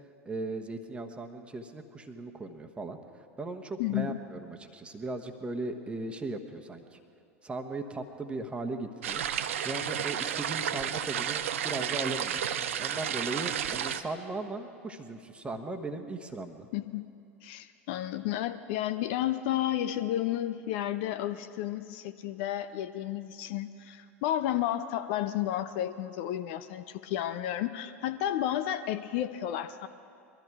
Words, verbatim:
eee, zeytinyağlı sarmanın içerisine kuş üzümü konuyor falan. Ben onu Hı çok hı. beğenmiyorum açıkçası. Birazcık böyle eee, şey yapıyor sanki. Sarmayı tatlı bir hale getiriyor. Ve onda o istediğim sarma tadını biraz da alamıyorum. Ondan dolayı hani sarma ama kuş üzümsüz sarma benim ilk sıramda. Hı hı. Anladım. Evet, yani biraz daha yaşadığımız yerde alıştığımız şekilde yediğimiz için bazen bazı tatlar bizim damak zevkimize uymuyor. Seni çok iyi anlıyorum. Hatta bazen etli yapıyorlar